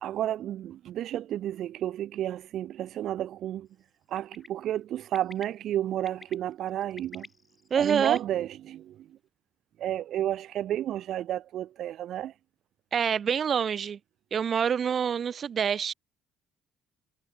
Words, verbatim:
Agora, deixa eu te dizer que eu fiquei assim impressionada com aqui, porque tu sabe, né, que eu moro aqui na Paraíba, é no Aham. Nordeste. É, eu acho que é bem longe aí da tua terra, né? É, bem longe. Eu moro no, no Sudeste.